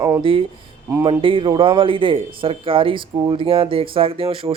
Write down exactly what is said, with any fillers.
ਆਉਂਦੀ ਮੰਡੀ ਰੋੜਾਂ ਵਾਲੀ ਦੇ ਸਰਕਾਰੀ ਸਕੂਲ ਦੀਆਂ ਦੇਖ ਸਕਦੇ ਹੋ।